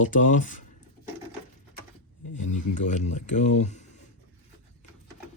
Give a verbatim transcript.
bolt off, and you can go ahead and let go.